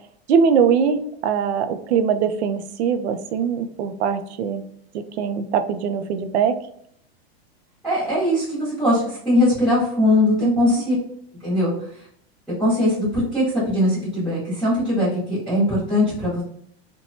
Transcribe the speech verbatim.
diminuir a, o clima defensivo, assim, por parte de quem está pedindo feedback? É, é isso que você falou, acho que você tem que respirar fundo, ter consciência, entendeu? Ter consciência do porquê que você está pedindo esse feedback. Se é um feedback que é importante para